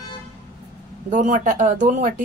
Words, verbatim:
दोन वाटा दोन वाटी